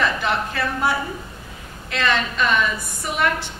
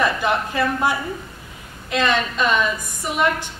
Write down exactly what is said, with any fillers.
that dot cam button and uh, select